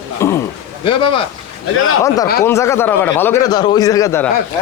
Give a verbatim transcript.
কোন জায়গা দাঁড়া ভালো করে ধরো, ওই জায়গা দাঁড়া।